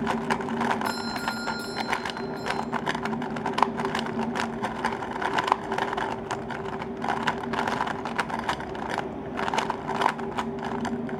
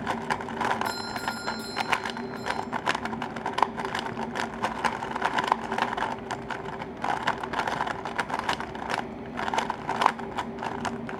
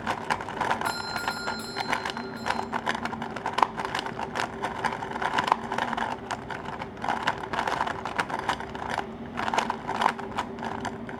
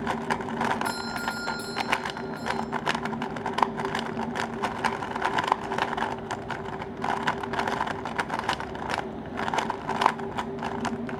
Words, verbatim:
(no speech)